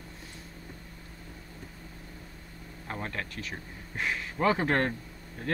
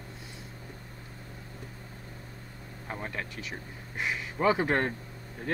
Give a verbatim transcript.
I want that t-shirt. Welcome to